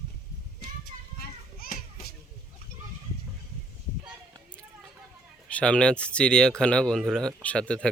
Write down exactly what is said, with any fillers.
সামনে আছে চিড়িয়াখানা, বন্ধুরা সাথে থাক।